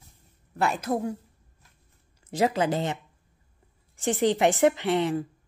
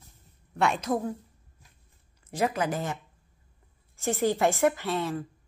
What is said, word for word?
vải thun rất là đẹp. xê xê phải xếp hàng